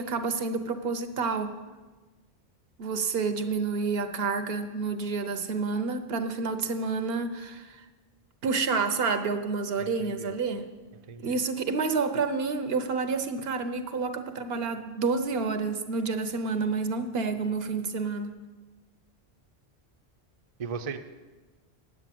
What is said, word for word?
acaba sendo proposital. Você diminuir a carga no dia da semana para no final de semana puxar, sabe, algumas horinhas Entendi, ali. entendi. Isso que, mas ó, pra mim, eu falaria assim, cara, me coloca pra trabalhar doze horas no dia da semana, mas não pega o meu fim de semana. E você